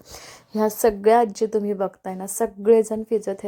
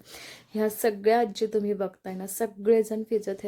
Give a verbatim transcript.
ह्या सगळ्या जे तुम्ही बघताय ना, सगळेजण फिजिओथेरपी